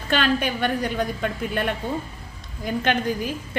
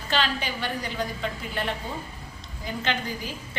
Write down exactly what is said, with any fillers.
అక్క అంటే ఎవరికి తెలియదు ఇప్పటి పిల్లలకు, వెనకటిది ఇది.